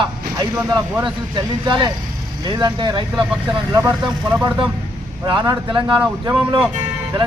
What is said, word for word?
ఐదు వందల బోనస్లు చెల్లించాలి, లేదంటే రైతుల పక్షాన నిలబడతాం, కొలబడతాం. మరి ఆనాడు తెలంగాణ ఉద్యమంలో